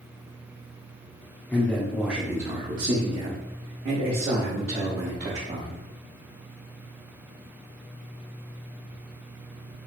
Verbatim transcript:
And then Washington's heart would sing again, and a sigh would tell when it touched bottom.